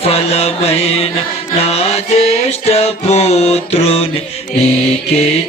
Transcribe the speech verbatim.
ఫలమైన నా జ్యేష్ఠ పుత్రుని నీకే